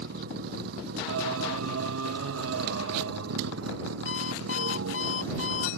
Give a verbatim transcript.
(no speech)